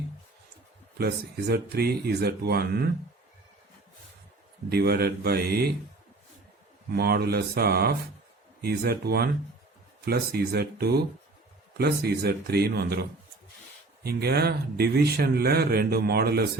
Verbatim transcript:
plus Z three Z one divided by modulus of Z one plus Z two plus Z three னு வந்துரும். இங்க டிவிஷன்ல ரெண்டு modulus